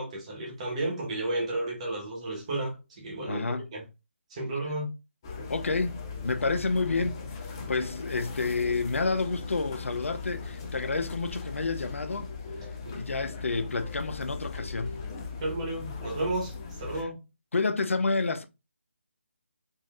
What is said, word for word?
que salir también, porque yo voy a entrar ahorita a las dos a la escuela, así que igual Ajá. me sin problema. Ok, me parece muy bien. Pues este, me ha dado gusto saludarte, te agradezco mucho que me hayas llamado y ya este, platicamos en otra ocasión. Claro, Mario, nos vemos, hasta luego. Cuídate, Samuel.